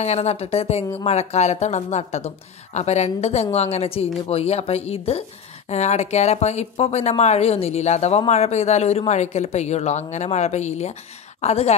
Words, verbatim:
അങ്ങനെ നട്ടിട്ട് തെങ്ങ് മഴക്കാലത്താണ് അത് നട്ടതും. അപ്പോൾ രണ്ട് തെങ്ങും അങ്ങനെ ചീഞ്ഞു പോയി. അപ്പോൾ ഇത് അടയ്ക്കാര. അപ്പം ഇപ്പോൾ പിന്നെ മഴയൊന്നുമില്ല. അഥവാ മഴ പെയ്താൽ ഒരു മഴയ്ക്കൽ പെയ്യുള്ളൂ, അങ്ങനെ മഴ പെയ്യില്ല. അത്